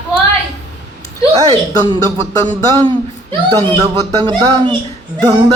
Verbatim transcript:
Boy! Ay, dang da putang dang. Dang da putang dang. Dang